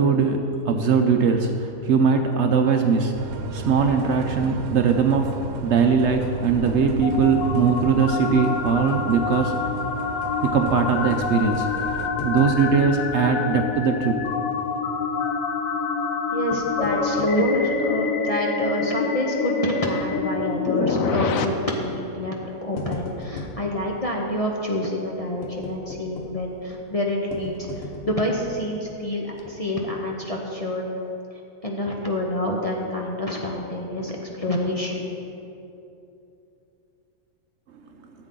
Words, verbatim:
to observe details you might otherwise miss. Small interaction, the rhythm of daily life, and the way people move through the city all because become part of the experience. Those details add depth to the trip. Yes, that slower, uh, that uh, some days could be planned while others uh, could be left open. I like the idea of choosing a direction and seeing where, where it leads. Dubai scenes feel safe and structured enough to allow that kind of spontaneous exploration.